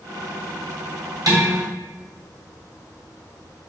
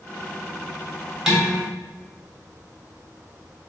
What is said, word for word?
(no speech)